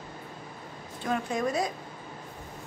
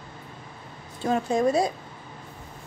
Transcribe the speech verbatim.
Do you want to play with it?